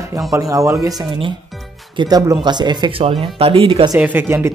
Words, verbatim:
yang paling awal guys, yang ini kita belum kasih efek soalnya. Tadi dikasih efek yang di